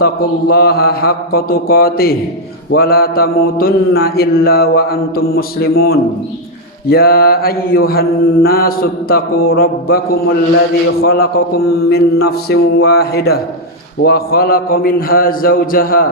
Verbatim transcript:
taqullaha haqqa tuqatih wa la tamutunna illa wa antum muslimun. Ya ayyuhan nasu taqu rabbakumul ladzi khalaqakum min nafsin wahidah wa khalaqa minha zawjaha